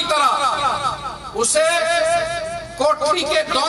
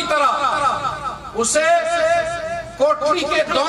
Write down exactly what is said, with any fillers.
तरह उसे कोठरी के